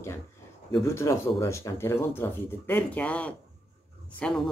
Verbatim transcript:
öbür tarafla uğraşırken telefon trafiğidir derken sen onu